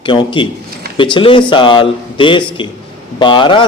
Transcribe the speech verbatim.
क्योंकि पिछले साल देश के बारह